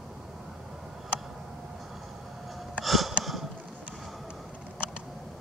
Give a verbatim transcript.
(no speech)